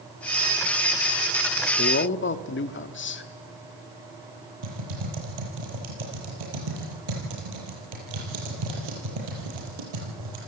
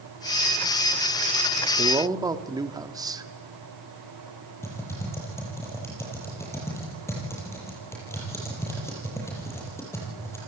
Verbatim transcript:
They were all about the new house.